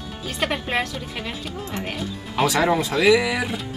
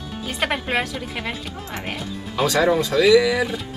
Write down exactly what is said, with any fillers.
¿Lista para explorar su origen mágico? A ver. Vamos a ver, vamos a ver.